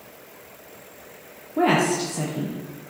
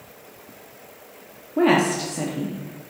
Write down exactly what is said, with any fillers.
"West," said he.